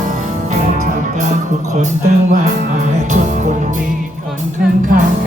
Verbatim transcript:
ท่ามกลางผู้คนตั้งมากมายทุกคนมีคนข้างๆ